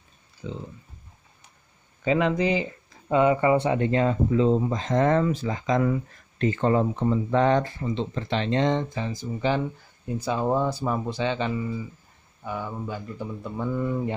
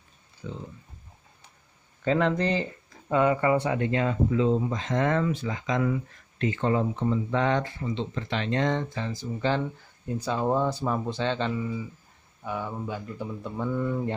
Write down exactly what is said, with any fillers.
Tuh. Oke, nanti uh, kalau seandainya belum paham, silahkan di kolom komentar untuk bertanya. Jangan sungkan, insya Allah semampu saya akan uh, membantu teman-teman yang